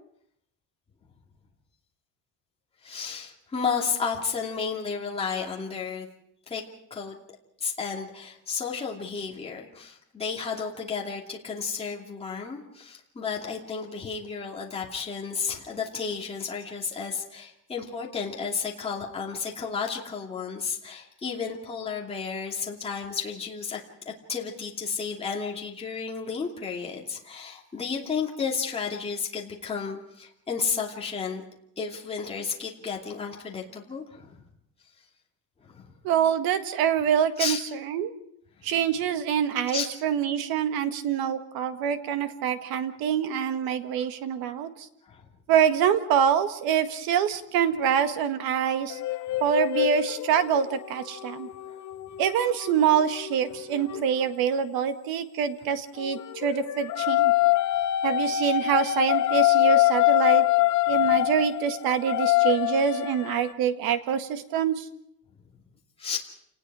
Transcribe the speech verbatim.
Most oxen mainly rely on their thick coats and social behavior. They huddle together to conserve warmth, but I think behavioral adaptations adaptations are just as important as psychol- um, psychological ones. Even polar bears sometimes reduce act- activity to save energy during lean periods. Do you think these strategies could become insufficient if winters keep getting unpredictable? Well, that's a real concern. Changes in ice formation and snow cover can affect hunting and migration routes. For example, if seals can't rest on ice, polar bears struggle to catch them. Even small shifts in prey availability could cascade through the food chain. Have you seen how scientists use satellite imagery to study these changes in Arctic ecosystems?